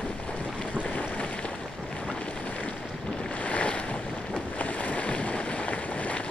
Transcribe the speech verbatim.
(no speech)